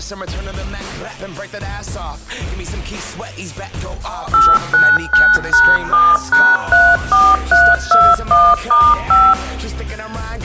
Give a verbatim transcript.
and return to the Mac, then break that ass off. Give me some key sweat, ease back, go off. I'm driving that kneecap till they scream last call. She starts shooting some vodka. She's thinking I'm Ryan